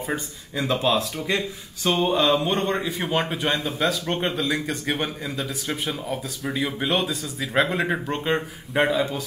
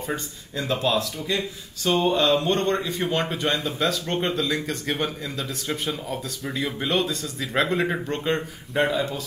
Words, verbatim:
profits in the past. Okay, so uh, moreover, if you want to join the best broker, the link is given in the description of this video below. This is the regulated broker that I posted